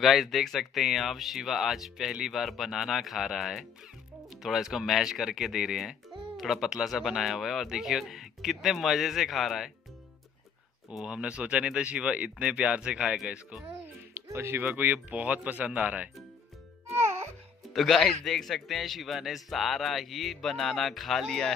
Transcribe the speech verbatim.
Guys देख सकते हैं आप, शिवा आज पहली बार बनाना खा रहा है। थोड़ा इसको मैश करके दे रहे हैं, थोड़ा पतला सा बनाया हुआ है और देखिए कितने मजे से खा रहा है। वो हमने सोचा नहीं था शिवा इतने प्यार से खाएगा इसको, और शिवा को ये बहुत पसंद आ रहा है। तो गाइस देख सकते हैं शिवा ने सारा ही बनाना खा लिया है।